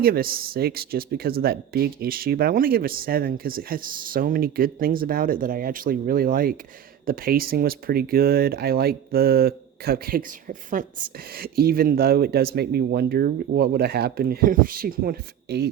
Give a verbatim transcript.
give it a six just because of that big issue, but I want to give it a seven because it has so many good things about it that I actually really like. The pacing was pretty good. I like the Cupcakes reference, even though it does make me wonder what would have happened if she would have ate